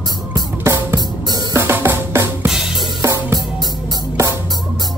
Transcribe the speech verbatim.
(no speech)